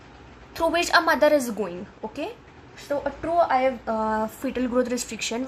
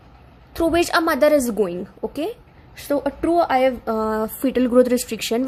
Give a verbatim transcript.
through which a mother is going. Okay, so a true I have uh, fetal growth restriction